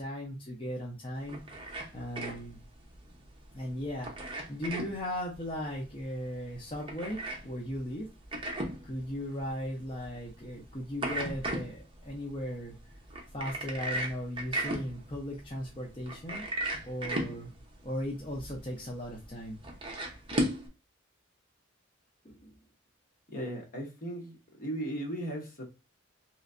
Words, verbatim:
time to get on time. Um, and yeah, do you have like a subway where you live? Could you ride like? Uh, could you get uh, anywhere faster? I don't know, using public transportation, or or it also takes a lot of time. Yeah, yeah, I think we we have some